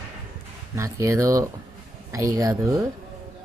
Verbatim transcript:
నాకేదో అయి కాదు